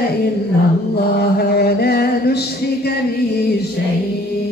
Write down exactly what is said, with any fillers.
إلا الله لا نشرك به شيئا